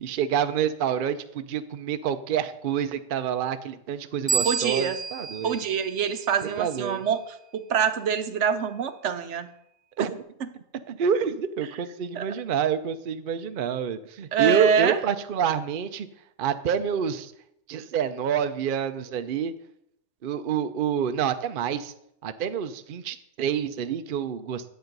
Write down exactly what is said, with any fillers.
e chegava no restaurante, podia comer qualquer coisa que tava lá, aquele tanto de coisa gostosa. Podia, tá podia. E eles faziam tá assim, uma, o prato deles virava uma montanha. Eu consigo imaginar, eu consigo imaginar. É. Eu, eu, particularmente, até meus dezenove anos ali, o, o, o, não, até mais, até meus vinte e três ali, que eu gostava